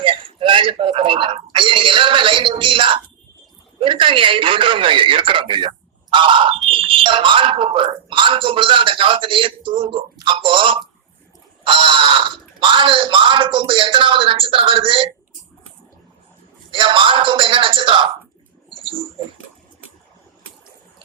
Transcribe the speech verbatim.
ஐயா நீங்க எல்லாருமே லைன் இருக்கீங்களா? இருக்காங்க இருக்கிறாங்க இருக்கிறாங்க ஐயா. மான் கொம்பு மான் கொம்பு தான் அந்த காலத்திலேயே தூங்கும். அப்போ ஆஹ் மானு மானு கொம்பு எத்தனாவது நட்சத்திரம் வருது? ஐயா மான் கொம்பு என்ன நட்சத்திரம்?